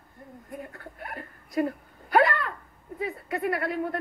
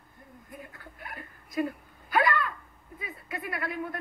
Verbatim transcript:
Sino? Hala! Kasi nakalimutan